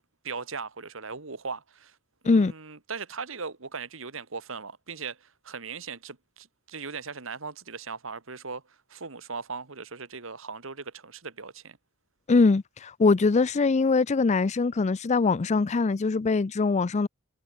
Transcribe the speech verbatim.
标价或者说来物化。嗯，嗯，但是他这个我感觉就有点过分了，并且很明显这这这有点像是男方自己的想法，而不是说父母双方或者说是这个杭州这个城市的标签。嗯，我觉得是因为这个男生可能是在网上看了，就是被这种网上的